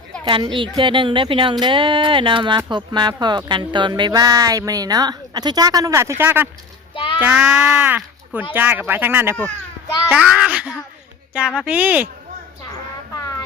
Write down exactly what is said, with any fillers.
กันอีกเทื่อหนึ่งเด้อพี่น้องเด้อเนาะมาพบมาพอกันตอนบ่ายๆมื้อนี้เนาะอ่ะทุจ้ากันลูกหลานทุจ้ากันจ้าผุ่นจ้ากับไปทั้งนั้นเด้อผู้จ้าจ้ามาพี่